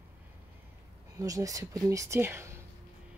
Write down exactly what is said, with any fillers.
Нужно все подмести.